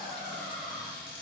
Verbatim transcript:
(no speech)